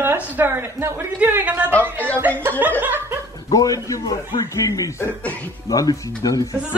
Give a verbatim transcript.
Gosh darn it. No, what are you doing? I'm not there oh, yet. I mean, yeah. Go ahead and give her a free king me. No, let me see. Let me see.